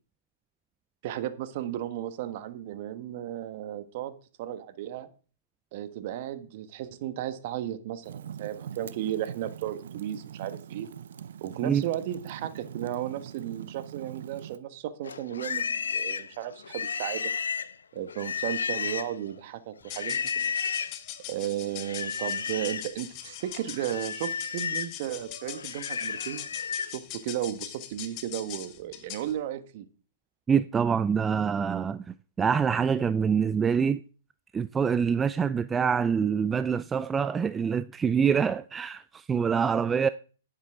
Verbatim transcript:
في حاجات مثلا دراما مثلا لعادل إمام، آه، تقعد تتفرج عليها، آه، تبقى قاعد تحس إن أنت عايز تعيط مثلا، فاهم؟ أفلام كتير إحنا بتوع الأتوبيس مش عارف إيه، وفي نفس مم. الوقت يضحكك إن هو نفس الشخص اللي بيعمل ده ش- نفس الشخص مثلا اللي بيعمل آه، مش عارف صاحب السعادة، آه، في مسلسل ويقعد ويضحكك والحاجات دي كلها. آه، طب أنت أنت تفتكر آه، شفت فيلم أنت صعيدي في الجامعة الأمريكية؟ شفته كده وبسطت بيه كده و... يعني قول لي رأيك فيه. اكيد طبعا. ده ده احلى حاجه كان بالنسبه لي، الف- المشهد بتاع البدله الصفراء الكبيره والعربيه